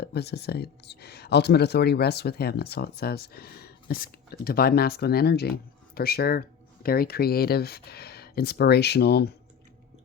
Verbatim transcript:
What does it say? Ultimate authority rests with him. That's all it says. It's divine masculine energy, for sure. Very creative, inspirational,